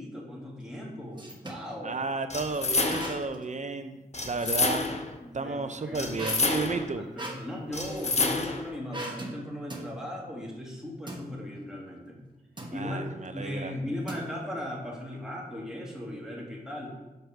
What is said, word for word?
¿Cuánto tiempo? Wow. Ah, todo bien, todo bien. La verdad, estamos súper bien. ¿Y tú? No, yo estoy súper animado. Estoy temprano del trabajo y estoy súper, súper bien realmente. Y ah, bueno, me alegra. Eh, vine para acá para pasar el rato y eso y ver qué tal.